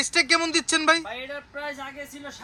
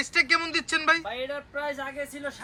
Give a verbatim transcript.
প্রাইসটা কেমন দিচ্ছেন ভাই? ভাই এটার প্রাইস আগে ছিল